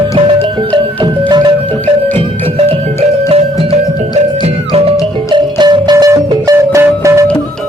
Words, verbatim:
(no speech)